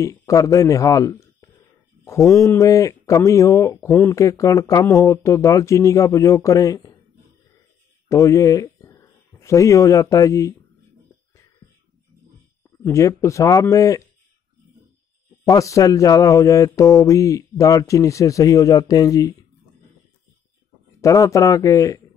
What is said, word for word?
कर दे निहाल। खून में कमी हो, खून के कण कम हो तो दालचीनी का प्रयोग करें तो ये सही हो जाता है जी। ये पेशाब में पस सेल ज़्यादा हो जाए तो भी दालचीनी से सही हो जाते हैं जी। तरह तरह के